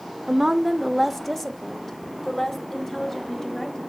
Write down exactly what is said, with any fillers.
Among them, the less disciplined, the less intelligently directed,